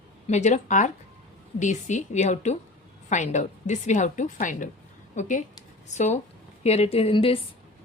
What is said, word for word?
measure of arc D C we have to find out. This we have to find out. Okay, so here it is in this